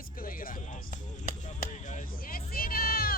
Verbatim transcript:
Yes,